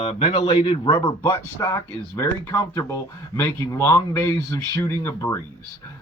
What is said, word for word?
Uh, ventilated rubber buttstock is very comfortable, making long days of shooting a breeze.